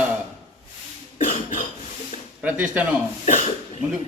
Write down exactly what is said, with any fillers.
ప్రతిష్టను ముందుకు